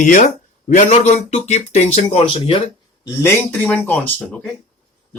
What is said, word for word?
Here we are not going to keep tension constant. Here length remain constant. Okay,